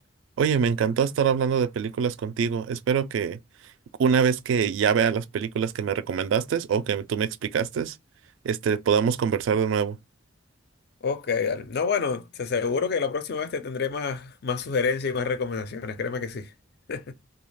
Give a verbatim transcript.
Oye, me encantó estar hablando de películas contigo. Espero que una vez que ya vea las películas que me recomendaste o que tú me explicaste, este, podamos conversar de nuevo. Ok, dale. No, bueno, te aseguro que la próxima vez te tendré más, más sugerencias y más recomendaciones, créeme que sí.